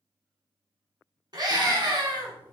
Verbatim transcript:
(no speech)